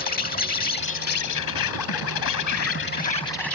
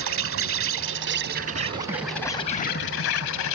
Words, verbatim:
(no speech)